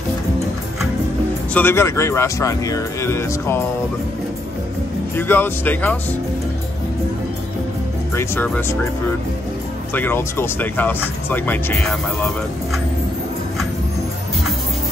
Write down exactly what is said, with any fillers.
So they've got a great restaurant here. It is called Hugo's Steakhouse. Great service, great food. It's like an old school steakhouse. It's like my jam. I love it.